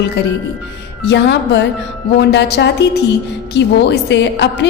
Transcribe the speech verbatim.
करेगी। यहाँ पर वोंडा चाहती थी कि वो इसे अपने